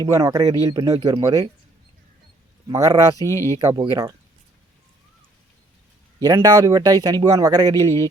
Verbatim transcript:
புதன் வக்ரகதியில் பின்னோக்கி வரும்போது மகர ராசியை இயக்கப் போகிறார். இரண்டாவது வீட்டை சனி புதன் வக்ரகதியில்